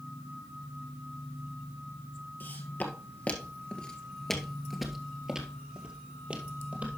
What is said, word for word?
(no speech)